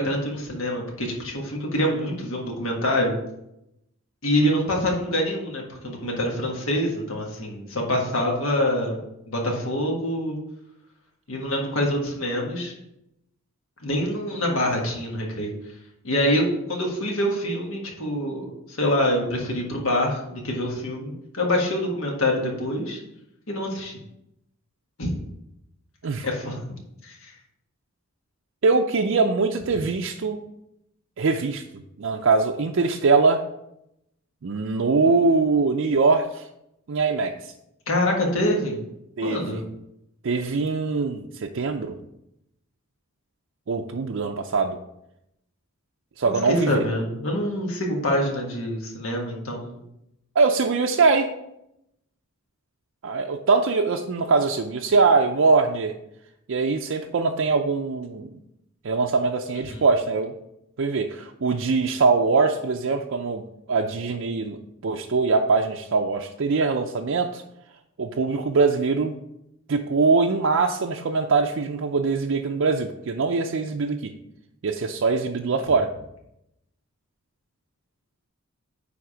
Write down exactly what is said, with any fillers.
garanto ir no cinema, porque tipo, tinha um filme que eu queria muito ver, um documentário, e ele não passava em lugar nenhum, né? Porque é um documentário francês, então assim, só passava em Botafogo e não lembro quais outros cinemas, nem no- na Barra tinha no Recreio. E aí, eu- quando eu fui ver o filme, tipo, sei lá, eu preferi ir pro bar do que ver o filme. Eu baixei o documentário depois e não assisti. É foda. Eu queria muito ter visto, revisto, no caso, Interstellar no New York em IMAX. Caraca, teve? Quando? Teve. Teve em setembro, outubro do ano passado. Só Não que eu não fiquei fui ver. sabendo. Eu não sigo página de cinema, então. Aí eu sigo o U C I. Aí eu, tanto, eu- no caso, eu sigo o U C I, Warner. E aí, sempre quando tem algum relançamento assim, eles Uhum. postam. Né? Eu fui ver. O de Star Wars, por exemplo, quando a Disney postou e a página de Star Wars que teria relançamento, o público brasileiro ficou em massa nos comentários pedindo para poder exibir aqui no Brasil, porque não ia ser exibido aqui. Ia ser só exibido lá fora.